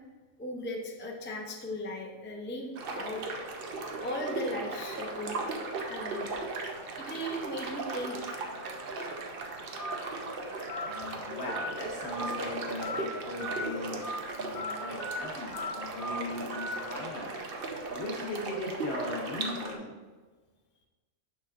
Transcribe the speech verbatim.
who gets a chance to li- uh, live out all the lives people have lived. It really made me think. Uh, wow, that sounds like uh, it could be uh, quite challenging and really easy to follow. Which made it uh, unusual.